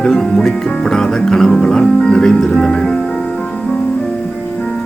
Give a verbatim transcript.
முடிக்கப்படாத கனவுகளால் நிறைந்திருந்தன.